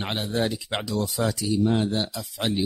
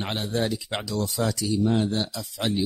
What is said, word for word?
على ذلك بعد وفاته ماذا أفعل؟